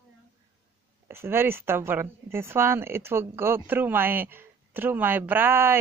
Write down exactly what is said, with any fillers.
It's very stubborn. This one, it will go through my through my bright